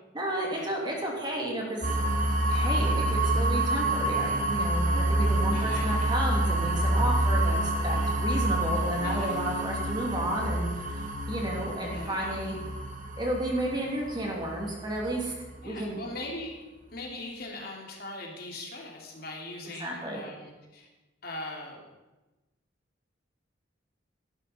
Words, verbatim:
No, it's o it's okay, you know, 'cause, hey, it could still be temporary. I you know, there could be the one person that comes and makes an offer that's that's reasonable, and that'll allow for us to move on and, you know, and finally it'll be maybe a new can of worms, but at least we Yeah, well, can maybe maybe you can um try to de-stress by using exactly. um uh